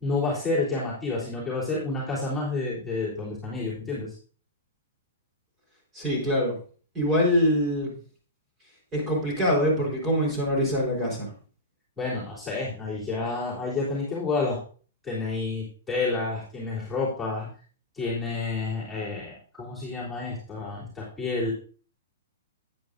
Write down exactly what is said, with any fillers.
no va a ser llamativa, sino que va a ser una casa más de, de donde están ellos, ¿entiendes? Sí, claro. Igual es complicado, ¿eh? Porque ¿cómo insonorizar la casa? Bueno, no sé, ahí ya, ahí ya tenéis que jugarla. Tenéis telas, tienes ropa, tienes, eh, ¿cómo se llama esto? Esta piel.